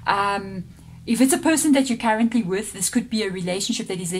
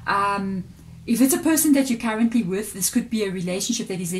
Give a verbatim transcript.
Um, if it's a person that you're currently with, this could be a relationship that is